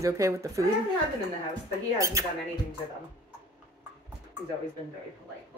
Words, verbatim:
You okay with the food? I haven't had them in the house, but he hasn't done anything to them. He's always been very polite.